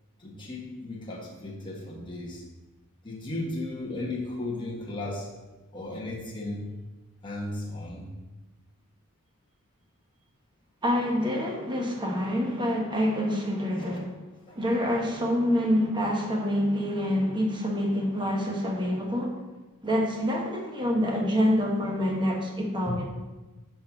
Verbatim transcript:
to keep me captivated for days. Did you do any coding class or anything hands on? I didn't this time, but I considered it. There are so many pasta making and pizza making classes available. That's definitely on the agenda for my next Italian.